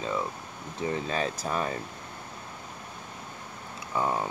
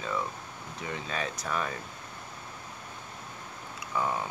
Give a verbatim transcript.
you know, during that time. Um,